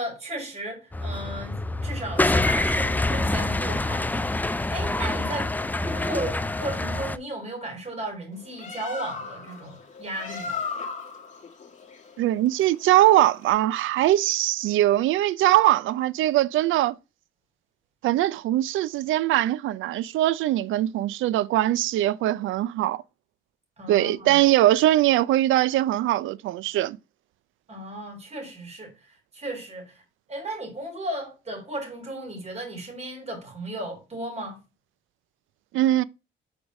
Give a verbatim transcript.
呃，确实，嗯、呃，至少三步。哎，那你在徒步过程中，你有没有感受到人际交往的这种压力呢？人际交往吧，还行，因为交往的话，这个真的，反正同事之间吧，你很难说是你跟同事的关系会很好，对，哦但有的时候你也会遇到一些很好的同事。哦，确实是，确实。哎，那你工作的过程中，你觉得你身边的朋友多吗？嗯。